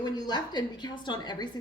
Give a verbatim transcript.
When you left and we cast on every single